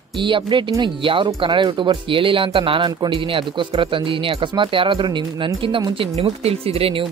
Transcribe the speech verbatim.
ಈ ಅಪ್ಡೇಟ್ ಇನ್ನು ಯಾರು ಕನ್ನಡ ಯೂಟ್ಯೂಬರ್ಸ್ ಹೇಳಿಲ್ಲ ಅಂತ ನಾನು ಅನ್ಕೊಂಡಿದ್ದೀನಿ, ಅದಕ್ಕೋಸ್ಕರ ತಂದಿದ್ದೀನಿ. ಅಕಸ್ಮಾತ್ ಯಾರಾದರೂ ನಿಮ್ ನನ್ಕಿಂತ ಮುಂಚೆ ನಿಮಗೆ ತಿಳಿಸಿದ್ರೆ ನೀವು